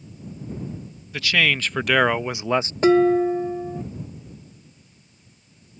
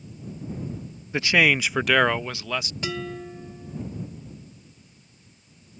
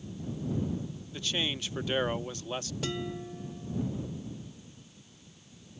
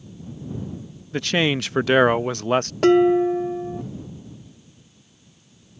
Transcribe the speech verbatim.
The change for Darrow was less